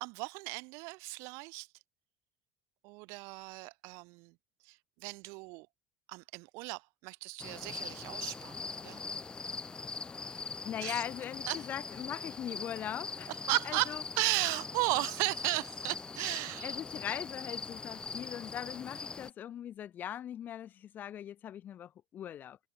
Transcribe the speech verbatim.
Am Wochenende vielleicht oder, ähm, wenn du am im Urlaub möchtest du ja sicherlich ausspannen, ja? Na ja, also ehrlich gesagt mache ich nie Urlaub. Also Oh. also ich reise halt super viel und dadurch mache ich das irgendwie seit Jahren nicht mehr, dass ich sage: „Jetzt habe ich 'ne Woche Urlaub.“